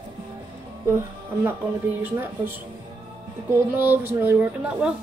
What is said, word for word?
But I'm not going to be using it because the golden olive isn't really working that well.